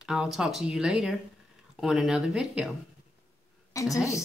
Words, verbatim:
I'll talk to you later on another video. And so